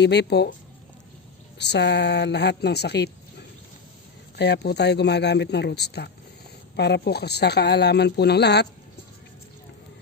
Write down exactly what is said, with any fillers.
Ibay po sa lahat ng sakit. Kaya po tayo gumagamit ng rootstock. Para po sa kaalaman po ng lahat,